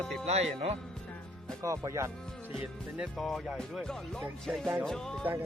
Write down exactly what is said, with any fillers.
สิบไร่เนาะแล้วก็ประหยัดฉีดเป็นเนื้อกอใหญ่ด้วยใช้ได้